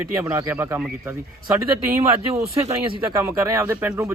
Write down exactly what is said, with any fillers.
ਪੇਟੀਆਂ ਬਣਾ ਕੇ ਆਪਾਂ ਕੰਮ ਕੀਤਾ ਸੀ। ਸਾਡੀ ਤਾਂ ਟੀਮ ਅੱਜ ਉਸੇ ਤਰ੍ਹਾਂ ਹੀ ਅਸੀਂ ਤਾਂ ਕੰਮ ਕਰ ਰਹੇ ਹਾਂ ਆਪਦੇ ਪਿੰਡ ਨੂੰ